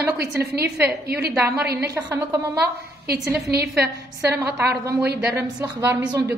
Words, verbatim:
ما كيتنفنيف يوليد عمر إنك خمك ماما يتنفنيف السلام غتعرض مويد الرمس الأخبار ميزون دو